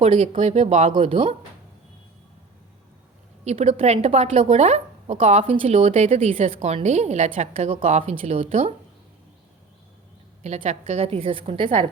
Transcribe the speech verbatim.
పొడుగు ఎక్కువైపోయి బాగోదు. ఇప్పుడు ఫ్రంట్ పార్ట్లో కూడా ఒక హాఫ్ ఇంచ్ లోతు అయితే తీసేసుకోండి. ఇలా చక్కగా ఒక హాఫ్ ఇంచ్ లోతు ఇలా చక్కగా తీసేసుకుంటే సరిపోతుంది.